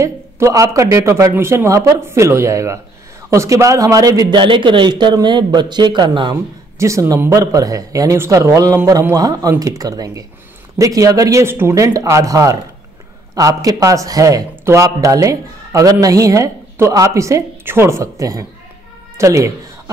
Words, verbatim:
तो आपका date of admission वहाँ पर फिल हो जाएगा। उसके बाद हमारे विद्यालय के रजिस्टर में बच्चे का नाम जिस नंबर पर है यानी उसका रोल नंबर हम वहाँ अंकित कर देंगे। देखिए अगर ये स्टूडेंट आधार आपके पास है तो आप डालें, अगर नहीं है तो आप इसे छोड़ सकते हैं। चलिए